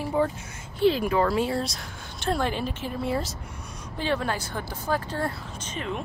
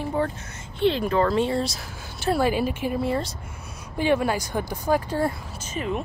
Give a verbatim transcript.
board, heating door mirrors, turn light indicator mirrors. We do have a nice hood deflector, two